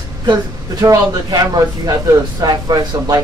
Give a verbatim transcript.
Because to turn on the cameras, you have to sacrifice some light